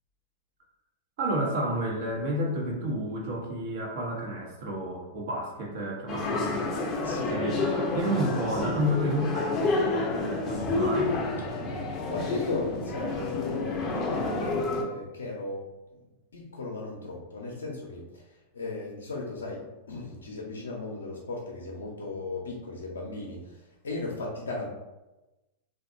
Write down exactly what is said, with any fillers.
Allora, Samuel, mi hai detto che tu giochi a pallacanestro o basket, eh, chiamalo come vuoi. E dimmi un po', da quanto tempo fai che sei che sei professionale? Sì, io ho iniziato eh, che ero piccolo ma non troppo, nel senso che eh, di solito, sai, ci si avvicina al mondo dello sport che si è molto piccoli, si è bambini, e io ne ho fatti tanti.